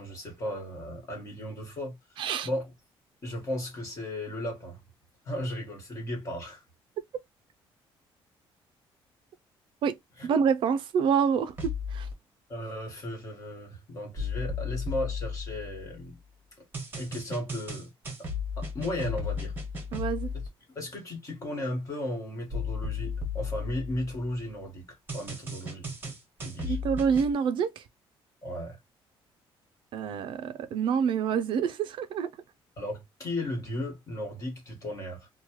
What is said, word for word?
je sais pas, heu, un million de fois. Bon, je pense que c'est le lapin. Ah, je rigole, c'est le guépard. Oui, bonne réponse, bravo. Heu, feu, feu, feu, donc je vais laisse-moi chercher, hem, une question un peu, ah, moyenne, on va dire. Vas-y. Est est-ce que tu t'y connais un peu en méthodologie, enfin my mythologie nordique, pas méthodologie, que dis-je? Mythologie nordique? Ouais. Heu, non, mais vas-y. Alors, qui est le dieu nordique du tonnerre?